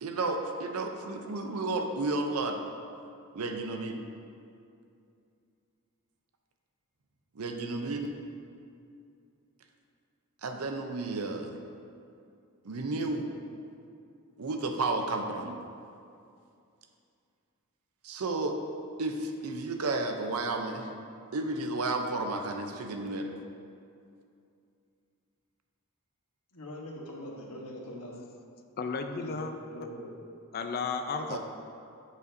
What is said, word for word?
you know, you know, we, we, we all we all learn. When you know me, when you know me, and then we uh, we knew who the power come from. So if if you guys are Wyoming, if it is Wyoming for I can speak in it. Allah jila Allah am